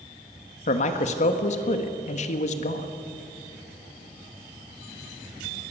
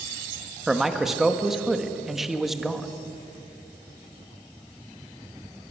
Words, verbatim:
Her microscope was hooded and she was gone.